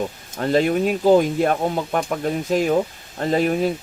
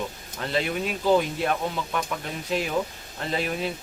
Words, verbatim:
Ang layunin ko, hindi ako magpapagaling sa iyo. Ang layunin